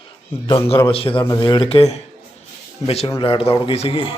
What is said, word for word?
ਡੰਗਰ ਬੱਛੇ ਦਾ ਨਵੇੜ ਕੇ ਵਿੱਚ ਨੂੰ ਲਾਈਟ ਦੌੜ ਗਈ ਸੀਗੀ।